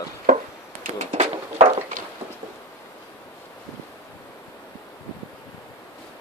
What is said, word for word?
Tuh.